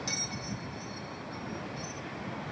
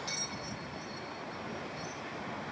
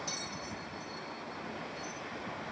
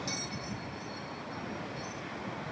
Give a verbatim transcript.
(no speech)